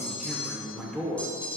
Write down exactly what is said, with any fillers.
was tampering with my door.